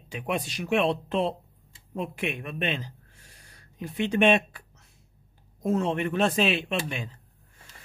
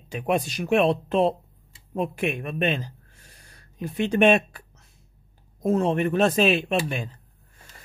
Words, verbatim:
quasi cinque virgola otto. Ok, va bene. Il feedback uno virgola sei, va bene.